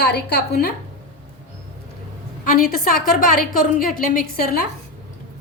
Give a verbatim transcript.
बारीक कापून. आणि इथं साखर बारीक करून घेतले मिक्सरला.